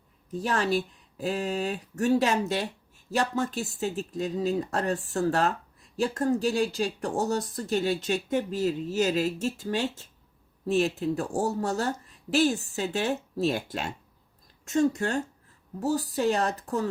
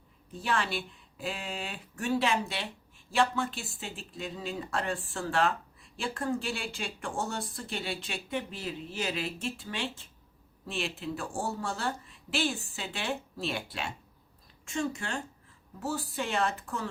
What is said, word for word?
Yani e, gündemde yapmak istediklerinin arasında yakın gelecekte, olası gelecekte bir yere gitmek niyetinde olmalı. Değilse de niyetlen. Çünkü bu seyahat konusu